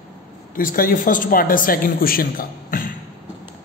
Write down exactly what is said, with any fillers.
तो इसका ये फर्स्ट पार्ट है सेकंड क्वेश्चन का।